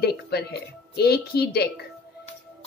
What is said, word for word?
Deck पर है, एक ही डेक।